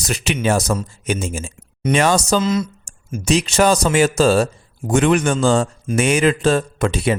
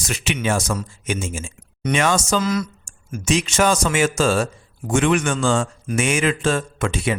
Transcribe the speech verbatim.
സൃഷ്ടിന്യാസം എന്നിങ്ങനെ. ന്യാസം ദീക്ഷാസമയത്ത് ഗുരുവിൽ നിന്ന് നേരിട്ട് പഠിക്കേണ്ടതാണ്.